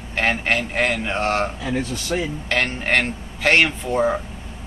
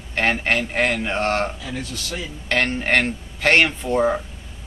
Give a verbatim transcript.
and and and uh, and it's a sin, and and paying for